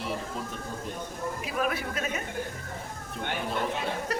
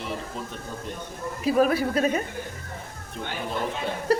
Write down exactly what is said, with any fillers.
কি বলবে শিবুকে দেখে?